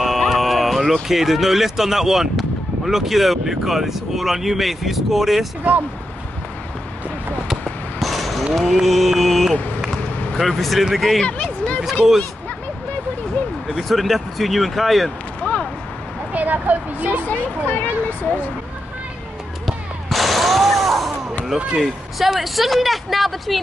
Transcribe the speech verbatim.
Oh, unlucky. There's no lift on that one. Unlucky though. Luca, this is all on you, mate. If you score this. Oh, Kofi's still in the game. That means if he scores. That means nobody's in. It'll be sudden death between you and Kyan. Oh. Okay, now Kofi, you so say Kyan misses. Oh. Unlucky. So it's sudden death now between